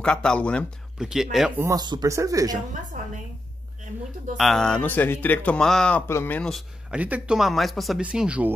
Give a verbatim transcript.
catálogo, né? Porque mas é uma super cerveja. É uma só, né? É muito doce. Ah, não sei, a gente teria que tomar pelo menos... A gente tem que tomar mais pra saber se enjoa.